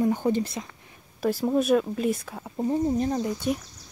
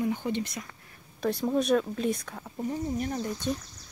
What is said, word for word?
Мы находимся. То есть мы уже близко. А по-моему, мне надо идти